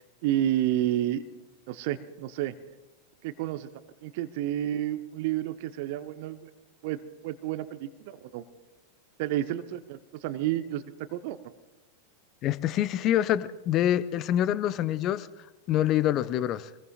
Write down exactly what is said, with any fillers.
Y no sé, no sé, ¿qué conoces? ¿Alguien que sea un libro que se haya bueno, fue, fue tu buena película o no? ¿Te leíste los, los anillos y esta cosa o no? Este, sí, sí, sí, o sea, de El Señor de los Anillos no he leído los libros.